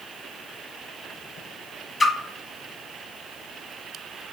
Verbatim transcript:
(no speech)